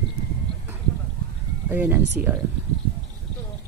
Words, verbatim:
Ayan ang C R.